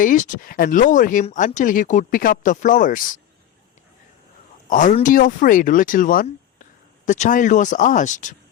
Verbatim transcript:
waist and lower him until he could pick up the flowers. "Aren't you afraid, little one?" the child was asked.